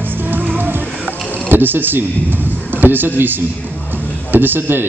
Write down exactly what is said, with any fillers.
п'ятдесят сім, п'ятдесят вісім, п'ятдесят дев'ять.